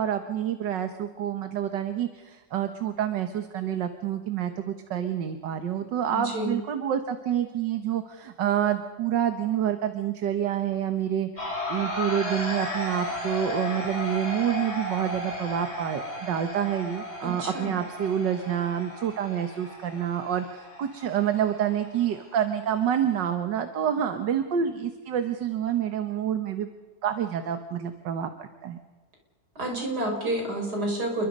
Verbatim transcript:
और अपने ही प्रयासों को मतलब होता है ना कि अ, छोटा महसूस करने लगती हूँ कि मैं तो कुछ कर ही नहीं पा रही हूँ। तो आप जी। बिल्कुल बोल सकते हैं कि ये जो अ, पूरा दिन भर का दिनचर्या है या मेरे उम, पूरे दिन में अपने आप को अ, मतलब मेरे मूड में भी बहुत ज़्यादा प्रभाव पा डालता है ये। अ, अच्छा। अपने आप से उलझना, छोटा महसूस करना और कुछ अ, मतलब होता है ना कि करने का मन ना होना। तो हाँ, बिल्कुल इसकी वज़ह से जो है मेरे मूड में भी काफ़ी ज़्यादा मतलब प्रभाव पड़ता है। हाँ जी, मैं आपकी अ, समस्या को